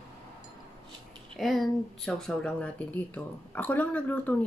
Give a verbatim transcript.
And sausaw lang natin dito. Ako lang nagluto niya.